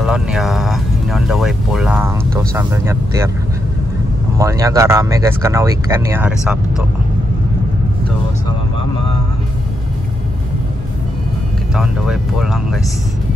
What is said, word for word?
Jalan ya, ini on the way pulang tuh sambil nyetir. Mallnya agak rame guys karena weekend ya, hari Sabtu. Tuh sama mama. Kita on the way pulang guys.